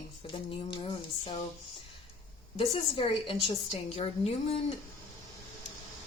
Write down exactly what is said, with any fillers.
for the new moon. So this is very interesting. Your new moon